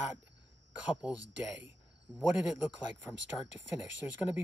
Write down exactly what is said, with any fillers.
that couple's day. What did it look like from start to finish? There's going to be